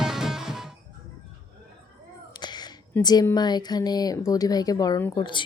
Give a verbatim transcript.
জেম্মা এখানে বৌদি ভাইকে বরণ করছে।